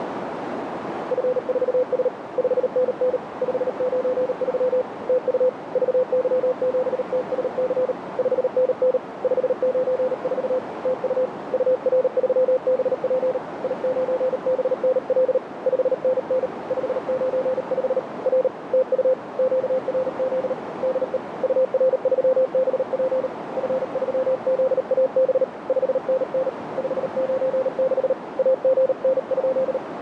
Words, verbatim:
(no speech)